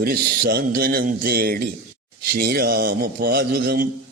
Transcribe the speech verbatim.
ഒരു സാന്ത്വനം തേടി ശ്രീരാമപാദുകം